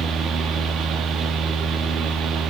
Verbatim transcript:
(no speech)